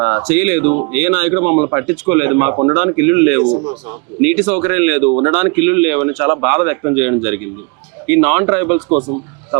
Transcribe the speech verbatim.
చేయలేదు, ఏ నాయకుడు మమ్మల్ని పట్టించుకోలేదు, మాకు ఉండడానికి ఇల్లులు లేవు, నీటి సౌకర్యం లేదు, ఉండడానికి ఇల్లులు లేవు అని చాలా బాధ వ్యక్తం చేయడం జరిగింది. ఈ నాన్ ట్రైబల్స్ కోసం